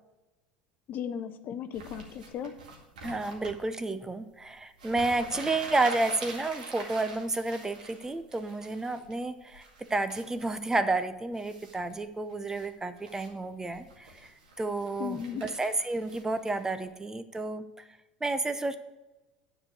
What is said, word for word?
जी, नमस्ते, मैं ठीक हूँ, आप कैसे हो? हाँ, बिल्कुल ठीक हूँ। मैं एक्चुअली आज ऐसे ही ना फ़ोटो एल्बम्स वग़ैरह देख रही थी, तो मुझे ना अपने पिताजी की बहुत याद आ रही थी। मेरे पिताजी को गुज़रे हुए काफ़ी टाइम हो गया है, तो हुँ, बस ऐसे ही उनकी बहुत याद आ रही थी। तो मैं ऐसे सोच